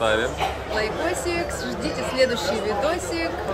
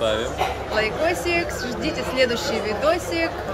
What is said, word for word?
Лайкосик, ждите следующий видосик.